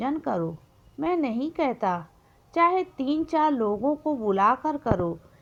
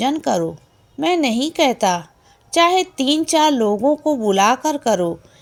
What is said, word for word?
भोजन करो। मैं नहीं कहता चाहे तीन चार लोगों को बुला कर करो,